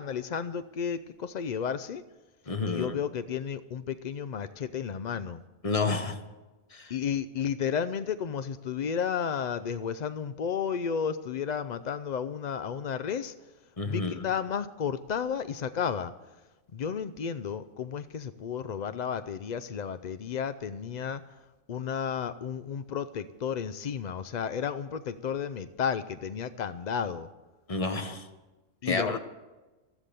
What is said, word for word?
analizando qué, qué cosa llevarse y yo Ujú. veo que tiene un pequeño machete en la mano. No. Y literalmente como si estuviera deshuesando un pollo, estuviera matando a una, a una res, vi que Ujú. nada más cortaba y sacaba. Yo no entiendo cómo es que se pudo robar la batería si la batería tenía una, un, un protector encima, o sea, era un protector de metal que tenía candado. No. Y Ya, lo, pero